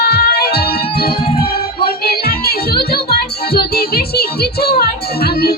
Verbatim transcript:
মনে লাগে শুধু যদি বেশি কিছু হয় আমি